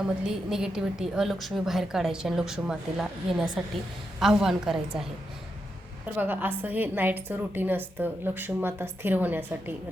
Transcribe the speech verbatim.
मधली निगेटिव्हिटी अलक्ष्मी बाहेर काढायची आणि लक्ष्मी मातेला येण्यासाठी आव्हान करायचं आहे. तर बघा असं हे नाईटचं रुटीन असतं लक्ष्मी माता स्थिर होण्यासाठी.